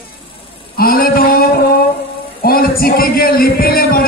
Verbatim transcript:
आले तो और चिकी के लिपि ले